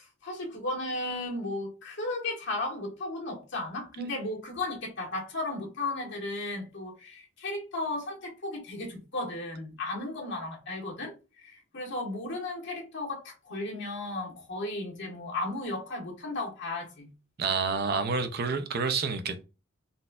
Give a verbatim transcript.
사실 그거는 뭐 크게 잘하고 못하고는 없지 않아? 근데 뭐 그건 있겠다. 나처럼 못하는 애들은 또 캐릭터 선택 폭이 되게 좁거든. 아는 것만 알거든? 그래서 모르는 캐릭터가 탁 걸리면 거의 이제 뭐 아무 역할 못한다고 봐야지. 아, 아무래도 그럴, 그럴 수는 있겠.